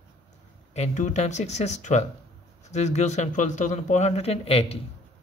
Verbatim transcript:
and two times six is twelve. So this gives twelve thousand four hundred eighty.